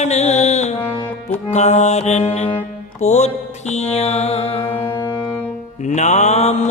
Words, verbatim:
ਪੁਕਾਰਨ ਪੋਥੀਆਂ ਨਾਮ